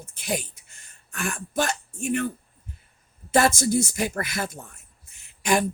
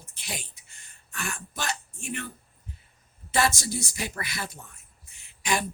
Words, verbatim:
with Kate. Uh, but, you know, that's a newspaper headline. And